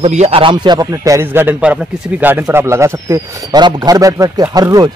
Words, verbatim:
मतलब ये आराम से आप अपने टेरेस गार्डन पर, अपने किसी भी गार्डन पर आप लगा सकते हैं और आप घर बैठ बैठ के हर रोज